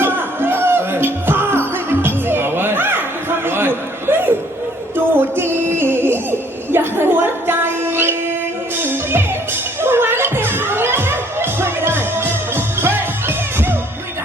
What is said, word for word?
เฮ้ยฆ่าให้เป็นผีเอาไว้ถ้าไม่หยุดจู่จี้หัวใจ